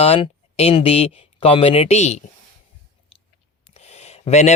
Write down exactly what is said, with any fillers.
in the community. Whenever